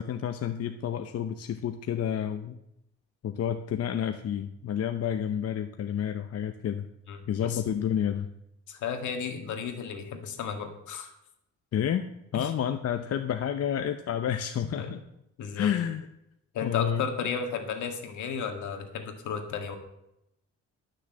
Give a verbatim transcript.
انت مثلا تجيب طبق شوربة سي فود كده و- وتقعد تنقنق فيه مليان بقى جمبري وكاليماري وحاجات كده، مم. يظبط بس الدنيا ده. بس خلي بالك، هي دي ضريبة اللي بيحب السمك بقى. ايه اه، ما انت هتحب حاجة ادفع يا باشا. بالظبط. انت اكتر اه طريقة بتحبها اللي هي السنجاري، ولا بتحب الطرق التانية بقى؟